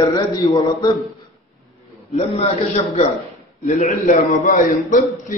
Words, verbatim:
الردي ولطب لما كشف قال للعلة مباين طب